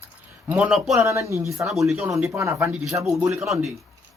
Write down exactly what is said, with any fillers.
monopole nana ningisa na boleke on dépend na vandi déjà bo boleka nande